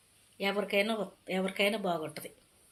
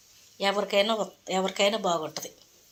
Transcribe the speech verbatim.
ఎవరికైనా ఎవరికైనా బాగుంటుంది.